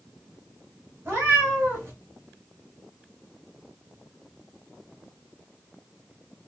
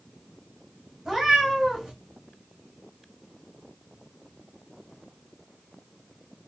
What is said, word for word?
(no speech)